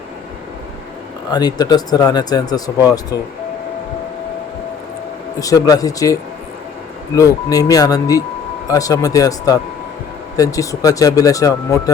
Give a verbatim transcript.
आणि तटस्थ राहण्याचा यांचा स्वभाव असतो. वृषभ राशीचे लोक नेहमी आनंदी आशामध्ये असतात. त्यांची सुखाची अभिलाषा मोठ्या